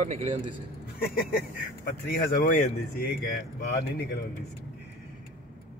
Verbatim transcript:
निकले होंदी सी पत्थरी खत्म हो जाती सी, बाहर नहीं निकल होंदी सी।